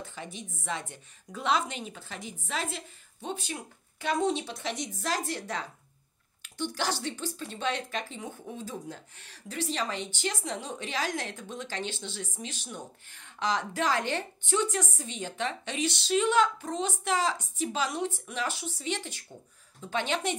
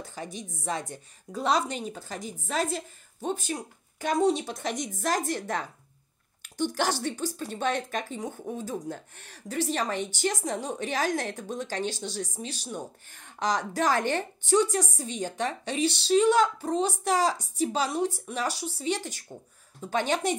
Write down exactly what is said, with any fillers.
подходить сзади. Главное не подходить сзади. В общем, кому не подходить сзади, да. Тут каждый пусть понимает, как ему удобно. Друзья мои, честно, ну реально это было, конечно же, смешно. А далее тетя Света решила просто стебануть нашу Светочку. Ну, понятное